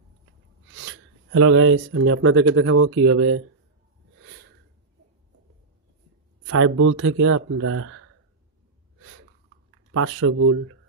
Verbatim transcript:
hello guys, আমি আপনাদেরকে দেখাবো কিভাবে ফাইভ বুল থেকে আপনারা পাঁচশো বুল